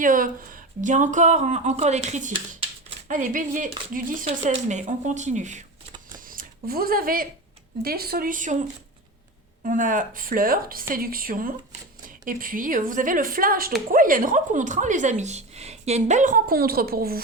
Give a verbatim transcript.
euh, il y a encore, hein, encore des critiques. Allez, Bélier, du dix au seize mai, on continue. Vous avez des solutions. On a flirt, séduction. Et puis, vous avez le flash. Donc, ouais, il y a une rencontre, hein, les amis. Il y a une belle rencontre pour vous.